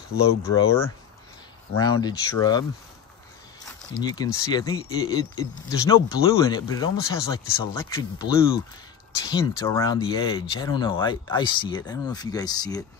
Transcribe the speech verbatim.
low grower, rounded shrub. And you can see, I think it, it, it, there's no blue in it, but it almost has like this electric blue tint around the edge. I don't know, I, I see it. I don't know if you guys see it.